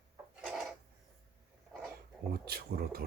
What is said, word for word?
우측으로 돌